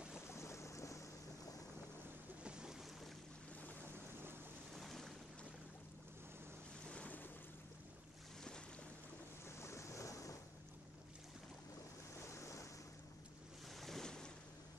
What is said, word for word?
(no speech)